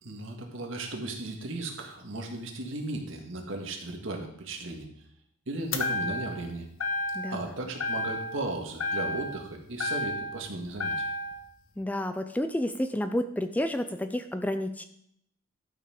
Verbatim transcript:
Надо полагать, чтобы снизить риск, можно ввести лимиты на количество виртуальных впечатлений или на напоминание о времени. Да. А также помогают паузы для отдыха и советы по смене занятий. Да, вот люди действительно будут придерживаться таких ограничений.